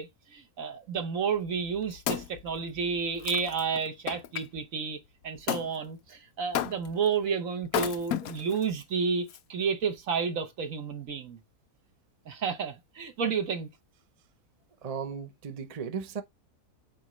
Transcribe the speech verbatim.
uh, the more we use this technology, A I, Chat G P T, and so on, uh, the more we are going to lose the creative side of the human being. What do you think? Um, to the creative side.